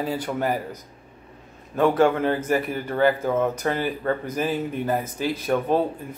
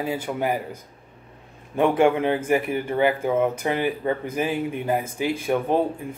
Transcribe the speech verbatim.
Financial matters. No governor, executive director, or alternate representing the United States shall vote in